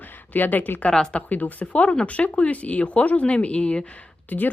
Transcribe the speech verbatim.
то я декілька разів так йду в Сефору, напшикуюсь і ходжу з ним, і тоді